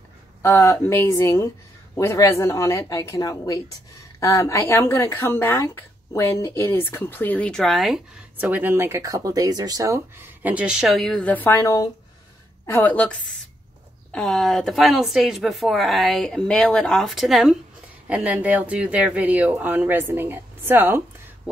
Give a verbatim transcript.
amazing with resin on it. I cannot wait. Um, I am going to come back when it is completely dry, so within like a couple days or so, and just show you the final, how it looks, uh, the final stage before I mail it off to them, and then they'll do their video on resining it. So